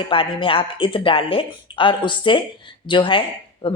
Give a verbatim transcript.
पानी में आप इत्र डाल लें और उससे जो है